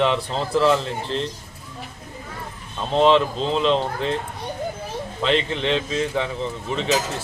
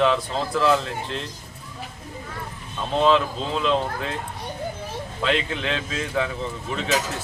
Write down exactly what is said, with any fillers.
ఆరు సంవత్సరాల నుంచి అమ్మవారు భూమిలో ఉంది, పైకి లేపి దానికి ఒక గుడి కట్టి